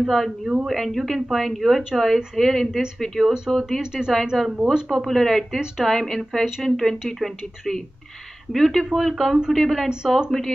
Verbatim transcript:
are new and you can find your choice here in this video. So these designs are most popular at this time in fashion twenty twenty-three. Beautiful, comfortable and soft material